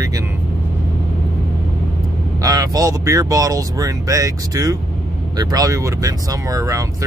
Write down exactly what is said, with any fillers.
And uh, if all the beer bottles were in bags too, there probably would have been somewhere around